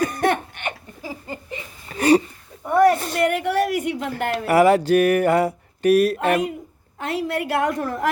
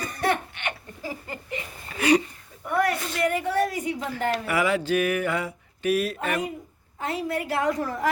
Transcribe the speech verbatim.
ਓਏ ਇੱਕ ਮੇਰੇ ਕੋਲੇ ਵੀ ਸੀ ਬੰਦਾ ਐਵੇਂ ਆਲਾ ਜੇ ਹਾਂ ਟੀ ਐਮ ਆਈ ਮੇਰੀ ਗੱਲ ਸੁਣੋ